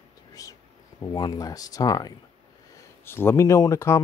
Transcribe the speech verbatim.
There's one last time. So let me know in the comments